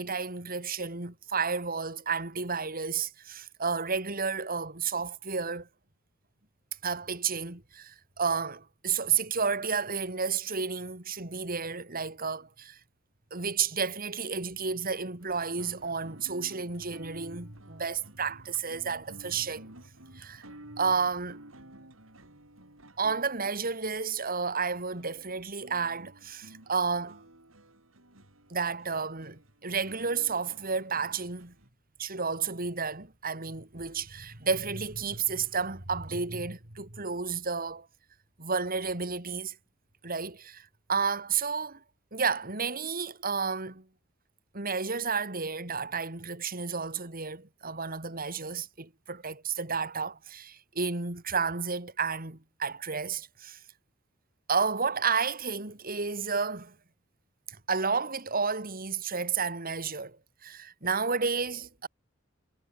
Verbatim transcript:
data encryption, firewalls, antivirus, uh, regular um, software uh, pitching, um, so security awareness training should be there, like uh, which definitely educates the employees on social engineering best practices and the phishing. Um, on the measure list, uh, I would definitely add um, that um, regular software patching should also be done. I mean, which definitely keeps system updated to close the vulnerabilities, right? Um, so yeah, many um, measures are there. Data encryption is also there. Uh, one of the measures, it protects the data in transit and at rest. Uh, what I think is, um along with all these threats and measure, nowadays